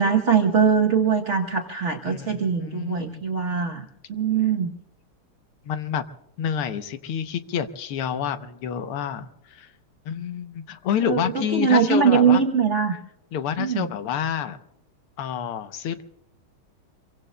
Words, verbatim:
ได้ไฟเบอร์ด้วยการขับถ่ายอืก็จะดีด้วยมพี่ว่าอืมมันแบบเหนื่อยสิพี่ขี้เกียจเคี้ยวอ่ะมันเยอะอ่ะอืมเอ้ยเออหรือว่าพี่ก็กินอะไรถ้าเชที่มันนแบบว่านิ่มๆไหมล่ะหรือว่าถ้าเชอืมลแบบว่าเออซื้อ